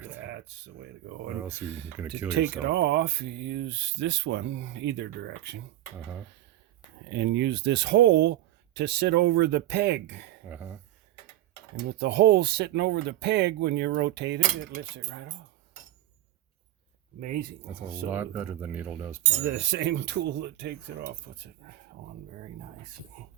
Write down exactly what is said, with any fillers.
That's the way to go. And else you're gonna to kill take yourself. It off, you use this one, either direction. Uh-huh. And use this hole to sit over the peg. Uh-huh. And with the hole sitting over the peg, when you rotate it, it lifts it right off. Amazing. That's a so lot better than needle nose pliers. The same tool that takes it off puts it on very nicely.